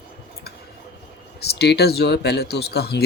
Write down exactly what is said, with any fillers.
status जो है पहले तो उसका